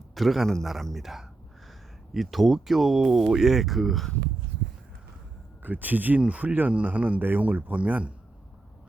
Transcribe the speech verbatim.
들어가는 나라입니다. 이 도쿄의 그, 그 지진 훈련하는 내용을 보면